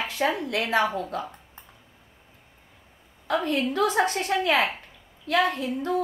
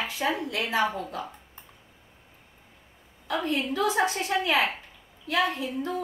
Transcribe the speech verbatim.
Action लेना होगा। अब हिंदू सक्सेशन एक्ट या हिंदू